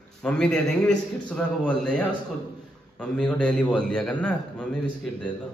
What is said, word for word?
Mummy दे देंगी biscuit, सुबह को बोल दे या उसको, मम्मी को डेली बोल दिया करना मम्मी बिस्किट दे दो।